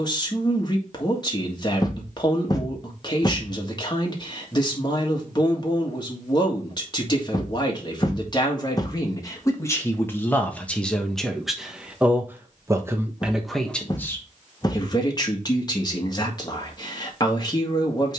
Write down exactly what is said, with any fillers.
soon reported that upon all occasions of the kind, the smile of Bon-Bon was wont to differ widely from the downright grin with which he would laugh at his own jokes, or welcome an acquaintance. Hereditary duties in that line. Our hero wanted